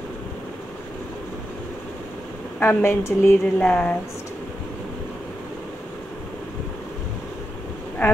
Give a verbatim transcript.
I'm mentally relaxed.